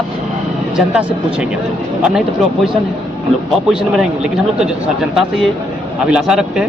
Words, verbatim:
जनता से पूछेंगे और नहीं तो फिर अपोजिशन है, हम लोग अपोजिशन में रहेंगे, लेकिन हम लोग तो जनता से ये अभिलाषा रखते हैं